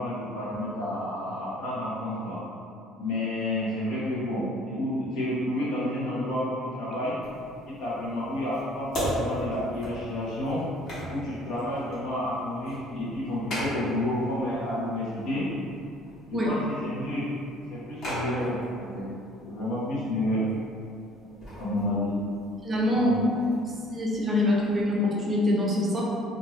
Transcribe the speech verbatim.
qui permettent à, à prendre en compte, quoi. Mais c'est vrai que bon, où se retrouver dans un endroit où tu travailles, qui t'a vraiment, où il n'y a pas forcément de la hiérarchisation, où tu travailles vraiment à ton rythme et puis bon, tu fais des boulots comme euh, à l'université, je Oui. pense que c'est plus, c'est plus idéal, c'est vraiment plus idéal, à mon avis. Finalement, si, si j'arrive à trouver une opportunité dans ce sens,